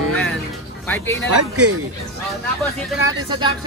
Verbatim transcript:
Ayan, five K na lang. five K. Oh, tapos dito natin sa Junction